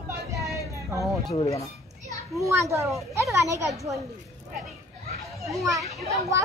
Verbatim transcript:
Oh, so we're gonna. Muan, it's gonna get joined. Muan,